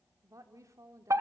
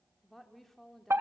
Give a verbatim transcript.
But we've fallen down.